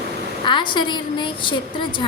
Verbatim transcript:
આ શરીરને ક્ષેત્ર